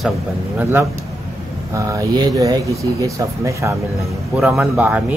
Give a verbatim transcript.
सफ़बंदी मतलब आ, ये जो है किसी के सफ़ में शामिल नहीं, पुरअमन बाहमी